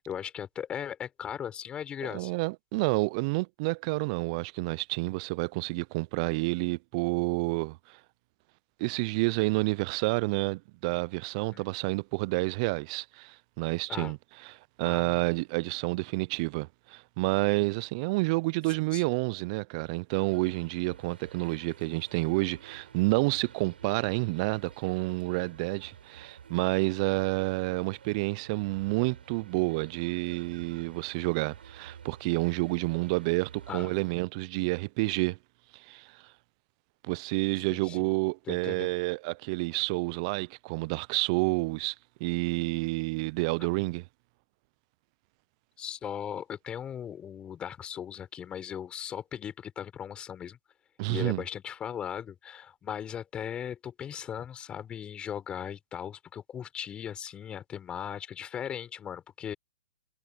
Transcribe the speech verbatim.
Eu acho que até. É, é caro assim ou é de graça? É, não, não, não é caro não. Eu acho que na Steam você vai conseguir comprar ele por. Esses dias aí no aniversário, né, da versão, tava saindo por dez reais na Ah, Steam. A edi- a edição definitiva. Mas, assim, é um jogo de dois mil e onze, né, cara? Então, hoje em dia, com a tecnologia que a gente tem hoje, não se compara em nada com Red Dead, mas é uma experiência muito boa de você jogar, porque é um jogo de mundo aberto com ah, elementos de R P G. Você já sim, sim. jogou Tô entendendo. é, aqueles Souls-like, como Dark Souls e The Elden Ring? Só. Eu tenho o Dark Souls aqui, mas eu só peguei porque tava em promoção mesmo. E ele é bastante falado. Mas até tô pensando, sabe, em jogar e tal, porque eu curti, assim, a temática. Diferente, mano, porque